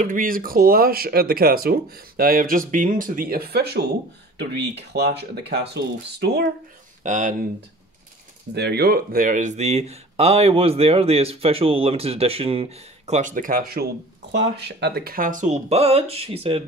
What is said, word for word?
W W E's Clash at the Castle. I have just been to the official W W E Clash at the Castle store, and there you go. There is the I Was There, the official limited edition Clash at the Castle Clash at the Castle badge. He said